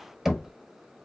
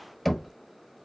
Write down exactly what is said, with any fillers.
(no speech)